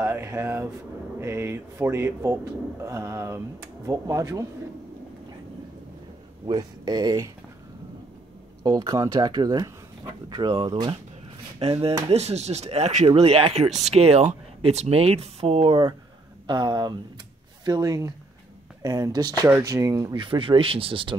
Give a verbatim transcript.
I have a forty-eight volt um, volt module with a old contactor there, the drill all the way. And then this is just actually a really accurate scale. It's made for um, filling and discharging refrigeration systems.